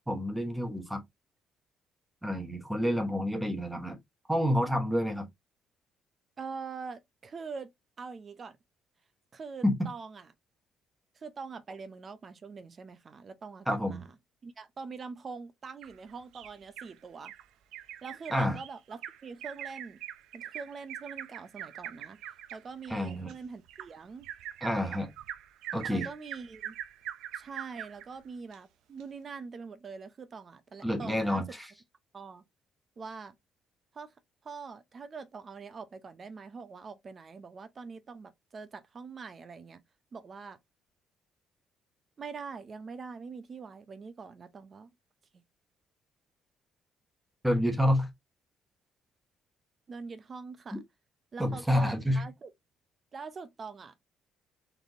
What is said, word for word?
ผมเล่นแค่หูฟังอะไรอย่างเงี้ยคนเล่นลำโพงนี่ก็ไปอีกระดับแล้วห้องเขาทำด้วยไหมครับเออคือเอาอย่างนี้ก่อนคือตองอ่ะคือตองอ่ะไปเรียนเมืองนอกมาช่วงหนึ่งใช่ไหมคะแล้วตองอ่ะครับผมกลับมาทีเนี้ยตองมีลำโพงตั้งอยู่ในห้องตองเนี้ยสี่ตัวแล้วคืออ่าเราก็แบบแล้วมีเครื่องเล่นเครื่องเล่นเครื่องเล่นเก่าสมัยก่อนนะแล้วก็มีอ่เครื่องเล่นาแผ่นเสียงอ่าฮะโอเคแล้วก็มีใช่แล้วก็มีแบบนู่นนี่นั่นเต็มไปหมดเลยแล้วคือตองอ่ะตอนแรกหลุดตองแน่นอนล่าสุดพ่อว่าพ่อพ่อถ้าเกิดตองเอาอันนี้ออกไปก่อนได้ไหมพ่อบอกว่าออกไปไหนบอกว่าตอนนี้ต้องแบบจะจัดห้องใหม่อะไรเงี้ยบอกว่าไม่ได้ยังไม่ได้ไม่มีที่ไว้ไว้นี่ก่อนแล้วตองก็โอเคโดนยึดห้องโดนยึดห้องค่ะแล้สงวเขาก็สารล่าสุดล่าสุดตองอ่ะ